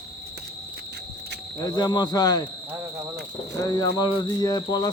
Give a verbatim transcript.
এই যে মশাই এই আমার ইয়ে পলাশ